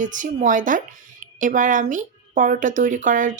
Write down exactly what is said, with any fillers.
দিয়েছি ময়দার। এবার আমি পরোটা তৈরি করার